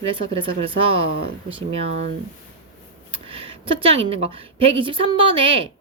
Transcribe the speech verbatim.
그래서 그래서 그래서 보시면 첫 장 있는 거 백이십삼 번에